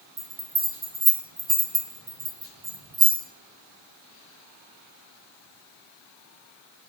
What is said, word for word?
(no speech)